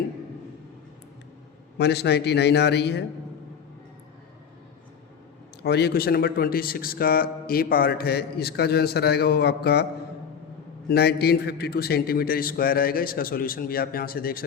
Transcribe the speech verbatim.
Minus ninety nine आ रही है। और ये क्वेश्चन नंबर ट्वेंटी सिक्स का ए पार्ट है, इसका जो आंसर आएगा वो आपका nineteen fifty two centimetre square आएगा। इसका सॉल्यूशन भी आप यहाँ से देख सकते हैं।